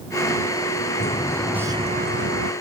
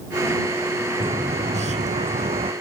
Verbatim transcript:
(no speech)